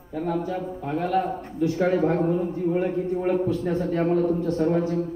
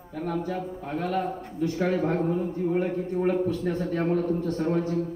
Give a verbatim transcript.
कारण आमच्या भागाला दुष्काळी भाग म्हणून ती ओळख ती ओळख पुसण्यासाठी आम्हाला तुमच्या सर्वांची